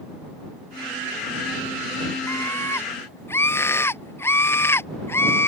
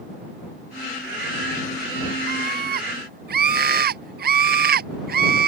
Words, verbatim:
(no speech)